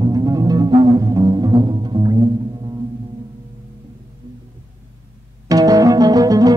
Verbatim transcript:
(no speech)